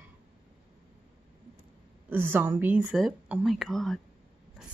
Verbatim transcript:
Zombie Zip. Oh my god.